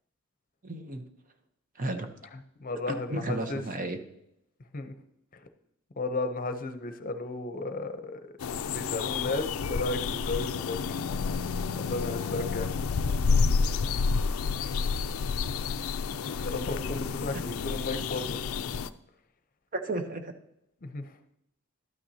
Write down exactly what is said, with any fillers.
حلو. مرة واحد إجابة محشش. نهائية. مرة واحد محشش بيسألوه آه، بيسألوه ناس أنت رأيك في الدوري المصري؟ قال لهم أنا بشجع. ثلاثة أطفال بتضحك بيقولوا مايك باظة.